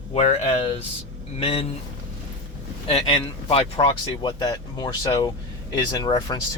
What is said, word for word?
whereas men, and, and by proxy, what that more so is in reference to